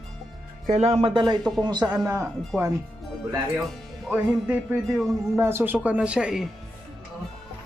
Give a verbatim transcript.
Kailangan madala ito kung saan na, kuan. Albularyo? O hindi pwede yung nasusuka na siya eh.